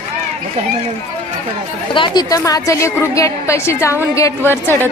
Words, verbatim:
बघा तिथं माझं लेकरू गेट पैसे जाऊन गेट वर चढत